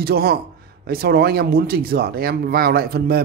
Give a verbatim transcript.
cho họ. Đấy, sau đó anh em muốn chỉnh sửa thì em vào lại phần mềm